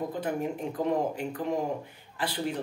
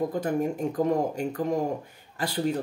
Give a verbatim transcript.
Un poco también en cómo, en cómo ha subido